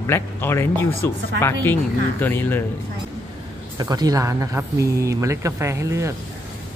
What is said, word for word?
Black Orange Yuzu Sparkling มีตัวนี้เลยแล้วก็ที่ร้านนะครับมีเมล็ดกาแฟให้เลือก